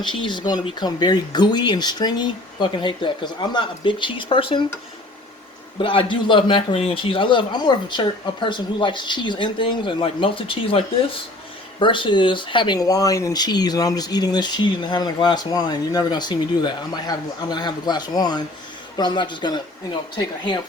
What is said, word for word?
cheese is going to become very gooey and stringy. Fucking hate that because I'm not a big cheese person, but I do love macaroni and cheese. I love. I'm more of a, a person who likes cheese in things and like melted cheese like this, versus having wine and cheese and I'm just eating this cheese and having a glass of wine. You're never gonna see me do that. I might have. I'm gonna have a glass of wine, but I'm not just gonna, you know, take a hand,